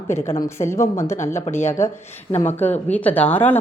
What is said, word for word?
பெருகணும். செல்வம் வந்து நல்லபடியாக நமக்கு வீட்டில் தாராள